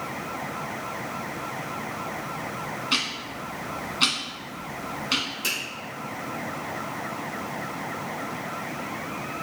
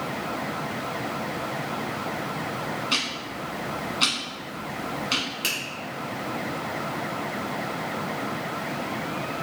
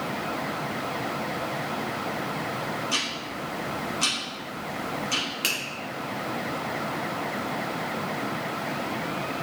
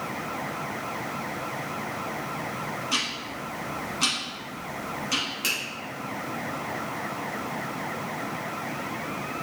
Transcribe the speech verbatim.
(no speech)